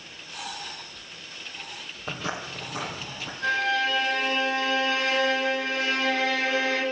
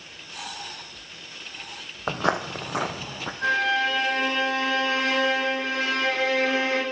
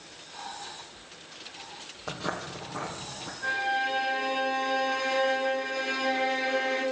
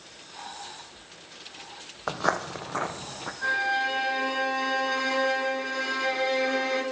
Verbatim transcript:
(no speech)